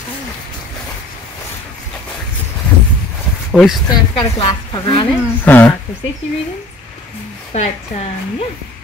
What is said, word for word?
So it's got a glass cover on it uh, for safety reasons. But um, yeah.